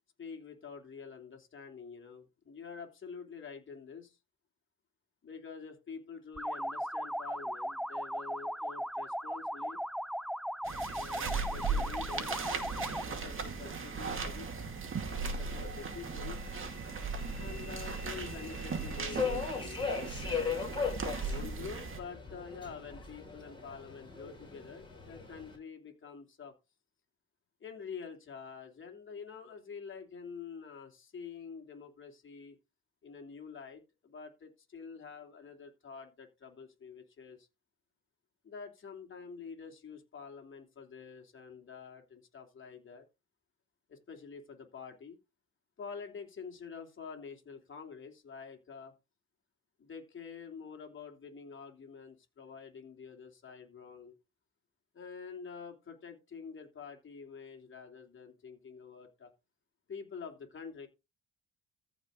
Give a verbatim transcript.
speak without real understanding. You know, you are absolutely right in this, because if people truly understand Parliament, they will vote responsibly, and elected leaders will respect the decisions, and that will benefit the nation. Si erano puestas. But uh, yeah, when people and Parliament grow together, the country becomes uh, in real charge. And uh, you know, I feel like in uh, seeing democracy in a new light, but it still have another thought that troubles me, which is that sometimes leaders use Parliament for this and that and stuff like that, especially for the party politics instead of uh, national congress. Like. Uh, they care more about winning arguments, providing the other side wrong, and uh, protecting their party image rather than thinking about uh, people of the country.